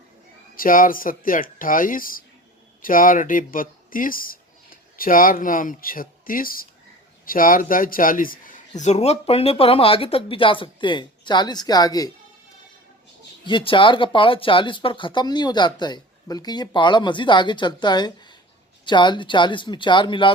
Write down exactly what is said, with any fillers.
चार सत्ते अट्ठाईस, चार अठे बत्तीस, चार नाम छत्तीस, चार दाए चालीस। ज़रूरत पड़ने पर हम आगे तक भी जा सकते हैं, चालीस के आगे। ये चार का पाड़ा चालीस पर ख़त्म नहीं हो जाता है, बल्कि ये पाड़ा मज़ीद आगे चलता है। चाल चालीस में चार मिला